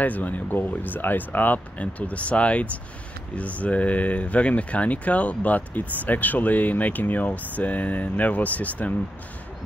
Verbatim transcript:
When you go with the eyes up and to the sides is uh, very mechanical, but it's actually making your uh, nervous system